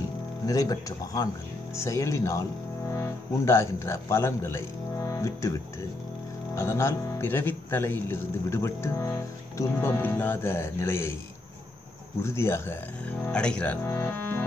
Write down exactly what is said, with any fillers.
நிறைவேற்ற மகான்கள் செயலினால் உண்டாகின்ற பலன்களை விட்டுவிட்டு அதனால் பிறவித்தலையிலிருந்து விடுபட்டு துன்பம் இல்லாத நிலையை உறுதியாக அடைகிறார்கள்.